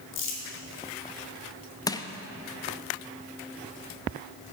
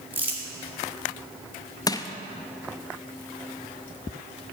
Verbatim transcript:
(no speech)